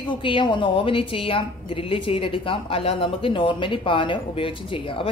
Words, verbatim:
Cook ചെയ്യാം, ഒന്ന് ഓവനിൽ ചെയ്യാം, ഗ്രില്ല് ചെയ്തെടുക്കാം, അല്ല നമുക്ക് നോർമലി പാന് ഉപയോഗിച്ചും ചെയ്യാം.